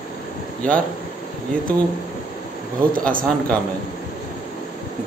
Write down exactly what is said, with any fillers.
यार ये तो बहुत आसान काम है।